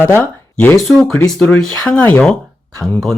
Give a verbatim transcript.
예수 그리스도를 향하여 강건한